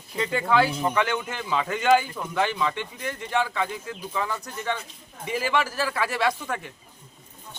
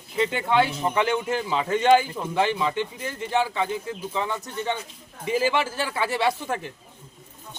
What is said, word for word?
খেটে খাই, সকালে উঠে মাঠে যাই, সন্ধ্যায় মাঠে ফিরে, যে যার কাজের দোকান আছে, যে যার ডে লেবার যে যার কাজে ব্যস্ত থাকে।